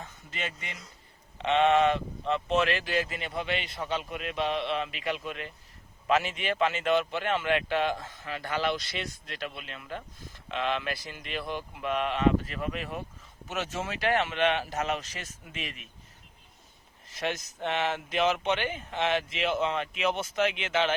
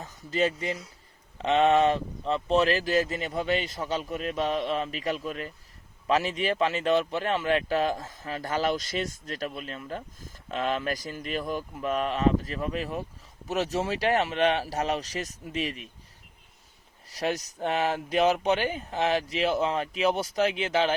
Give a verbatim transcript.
দু একদিন পরে দু একদিন এভাবেই সকাল করে বা বিকাল করে পানি দিয়ে পানি দেওয়ার পরে আমরা একটা ঢালাও সেচ যেটা বলি আমরা, মেশিন দিয়ে হোক বা যেভাবেই হোক পুরো জমিটায় আমরা ঢালাও সেচ দিয়ে দিই। সেচ দেওয়ার পরে যে কি অবস্থায় গিয়ে দাঁড়ায়